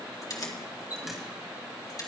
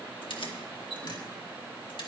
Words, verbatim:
(no speech)